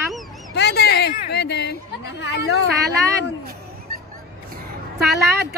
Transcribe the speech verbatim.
Pwede, pwede. Salad. Salad.